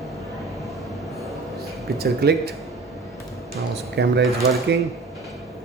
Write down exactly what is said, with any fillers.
Picture clicked. Now camera is working.